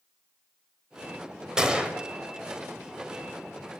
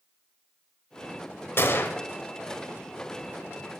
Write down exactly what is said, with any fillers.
(no speech)